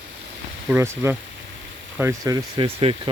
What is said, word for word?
Burası da Kayseri S S K